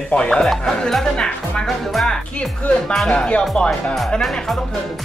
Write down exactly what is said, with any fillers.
ปล่อยแล้วแหละก็คือลักษณะของมันก็คือว่าคีบขึ้นมานิดเดียวปล่อยดังนั้นเนี่ยเขาต้องเทิร์น